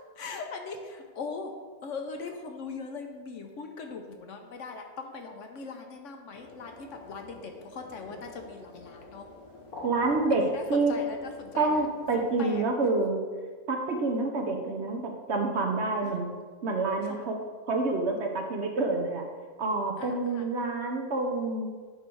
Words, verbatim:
อันนี้โอ้เออได้ความรู้เยอะเลยหมี่หุ้นกระดูกหมูเนาะไม่ได้แล้วต้องไปลองแล้วมีร้านแนะนำไหมร้านที่แบบร้านเด็ดๆเพราะเข้าใจว่าน่าจะมีหลายร้านเนาะร้านเด็ดที่ต้องไปกินก็คือตั๊กไปกินตั้งแต่เด็กเลยนะแต่จำความได้เหมือนเหมือนร้านนี้เขาเขาอยู่ตั้งแต่ตั๊กยังไม่เกิดเลยอ่ะอ๋อเป็นร้านตรง